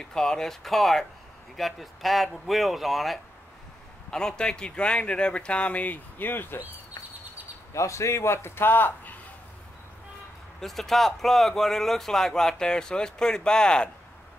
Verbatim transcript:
You call this cart. He got this pad with wheels on it. I don't think he drained it every time he used it. Y'all see what the top, this is the top plug, what it looks like right there, so it's pretty bad.